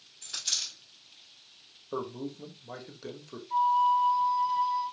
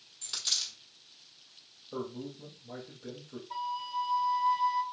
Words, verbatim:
Her movement might have been free.